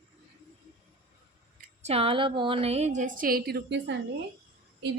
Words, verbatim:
చాలా బాగున్నాయి. Just eighty rupees అండి. ఇవి